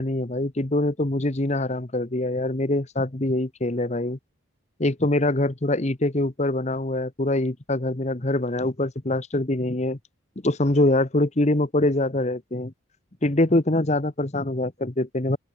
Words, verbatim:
नहीं है भाई, टिड्डो ने तो मुझे जीना हराम कर दिया यार, मेरे साथ भी यही खेल है भाई। एक तो मेरा घर थोड़ा ईंटे के ऊपर बना हुआ है, पूरा ईंट का घर मेरा घर बना है, ऊपर से प्लास्टर भी नहीं है। तो समझो यार, थोड़े कीड़े मकोड़े ज्यादा रहते हैं। टिड्डे तो इतना ज्यादा परेशान हो जा कर देते हैं ना।